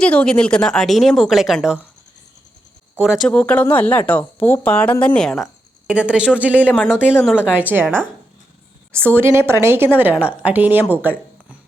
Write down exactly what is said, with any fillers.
തൂങ്ങി നിൽക്കുന്ന അടീനിയം പൂക്കളെ കണ്ടോ? കുറച്ചു പൂക്കളൊന്നും അല്ല കേട്ടോ, പൂപ്പാടം തന്നെയാണ്. ഇത് തൃശ്ശൂർ ജില്ലയിലെ മണ്ണുത്തിയിൽ നിന്നുള്ള കാഴ്ചയാണ്. സൂര്യനെ പ്രണയിക്കുന്നവരാണ് അടീനിയം പൂക്കൾ.